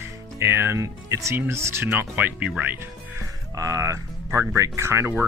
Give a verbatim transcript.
and it seems to not quite be right. Uh, parking brake kind of works